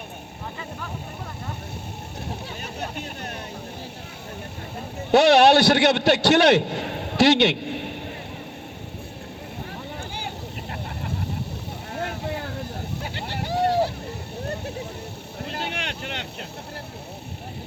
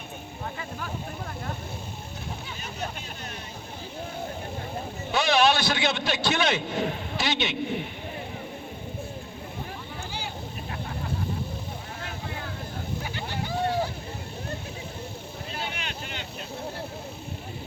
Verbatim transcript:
Rồi Allah şirke bitti kilay tingin.